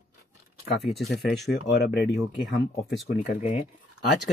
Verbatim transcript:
काफ़ी अच्छे से फ्रेश हुए और अब रेडी होके हम ऑफिस को निकल गए हैं। आज का